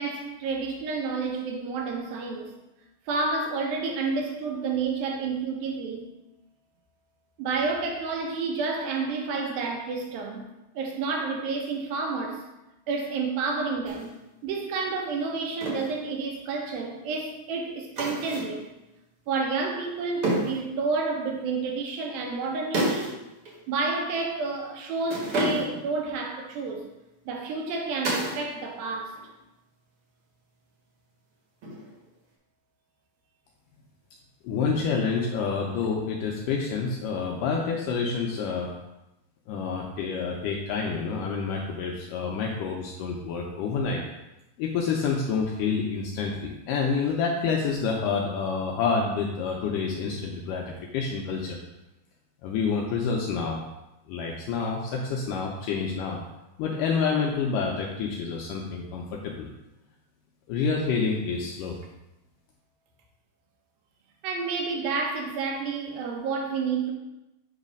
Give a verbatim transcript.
traditional knowledge with modern science. Farmers already understood the nature intuitively. Biotechnology just amplifies that wisdom. It's not replacing farmers, it's empowering them. This kind of innovation doesn't erase culture, it's, it strengthens it. For young people who feel torn between tradition and modernity, biotech uh, shows they don't have to choose. The future can respect the past. One challenge, uh, though, it is patience. Uh, biotech solutions uh, uh, they, uh, take time. You know, I mean, microbes, uh, microbes don't work overnight. Ecosystems don't heal instantly, and you know that clashes the hard, uh, hard with uh, today's instant gratification culture. Uh, we want results now, likes now, success now, change now. But environmental biotech teaches us something comfortable. Real healing is slow. And maybe that's exactly uh, what we need